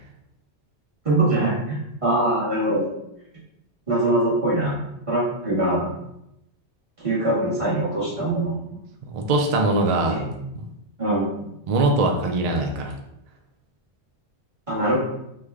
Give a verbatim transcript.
ああ、なるほど。なぞなぞっぽいな。トラックが急カーブの際に落としたもの。落としたものが、えー、うん。ものとは限らないから。あ、なる